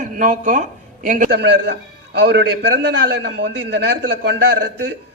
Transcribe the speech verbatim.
நோக்கம் எங்கள் தமிழர் தான். அவருடைய பிறந்த நாளை நம்ம வந்து இந்த நேரத்தில் கொண்டாடுறது